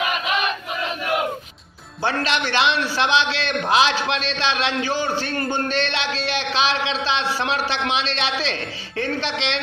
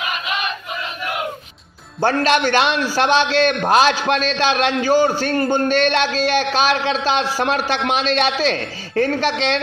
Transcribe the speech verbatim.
बंडा विधानसभा के भाजपा नेता रणजोर सिंह बुंदेला के यह कार्यकर्ता समर्थक माने जाते हैं। इनका कहना